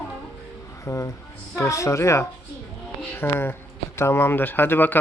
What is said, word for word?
Ha, gösteriyor. Ha, tamamdır. Hadi bakalım.